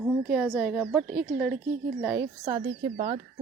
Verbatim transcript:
घूम के आ जाएगा। बट एक लड़की की लाइफ शादी के बाद